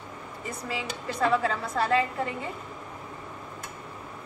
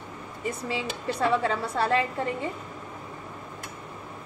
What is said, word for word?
इसमें पिसा हुआ गरम मसाला ऐड करेंगे,